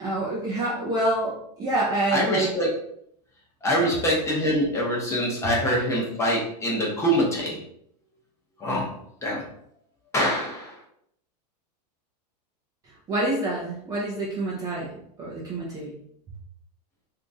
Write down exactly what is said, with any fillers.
Oh, how, well, yeah, I uh, like, respect I respected him ever since I heard him fight in the Kumite. Oh, damn. what is that? What is the Kumatai or the Kumite?